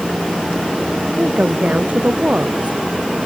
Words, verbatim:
We go down to the wharf.